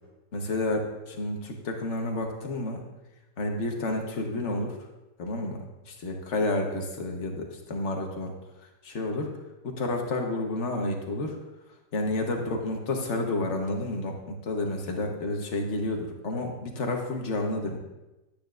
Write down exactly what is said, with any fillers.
Mesela şimdi Türk takımlarına baktın mı? Hani bir tane tribün olur. Tamam mı? İşte kale arkası ya da işte maraton şey olur. Bu taraftar grubuna ait olur. Yani ya da Dortmund'da sarı duvar, anladın mı? Dortmund'da da mesela evet şey geliyordur. Ama bir taraf full canlıdır.